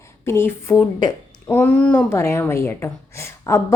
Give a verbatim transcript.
പിന്നെ ഈ ഫുഡ് ഒന്നും പറയാൻ വയ്യ കേട്ടോ. അബ്ബ